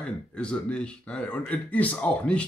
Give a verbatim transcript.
Nein, ist es nicht. Und es ist auch nicht